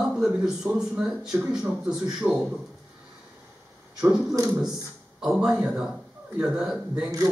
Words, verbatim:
Ne yapılabilir sorusuna çıkış noktası şu oldu. Çocuklarımız Almanya'da ya da denge